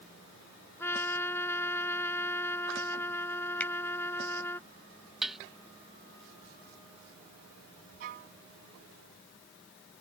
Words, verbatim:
(no speech)